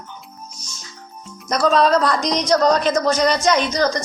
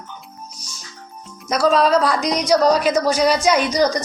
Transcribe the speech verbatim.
তারপর বাবাকে ভাত দিয়ে দিয়েছো, বাবা খেতে বসে গেছে। আর ইঁদুর হতে